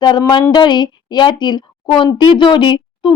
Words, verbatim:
तर मंडळी यातील कोणती जोडी